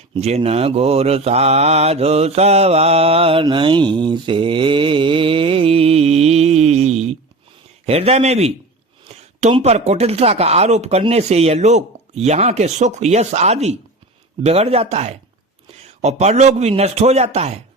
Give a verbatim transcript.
जिन घोर साधु सवार नहीं से। हृदय में भी तुम पर कुटिलता का आरोप करने से यह लोक, यहाँ के सुख यश आदि बिगड़ जाता है और परलोक भी नष्ट हो जाता है।